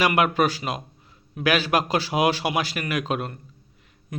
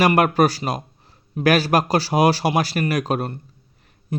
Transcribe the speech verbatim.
Number প্রশ্ন, ব্যাস বাক্য সহ সমাস নির্ণয় করুন।